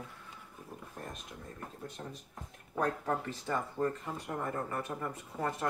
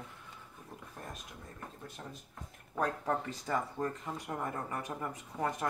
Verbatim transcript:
a little faster maybe, with some of this white bumpy stuff. Where it comes from, I don't know. Sometimes cornstarch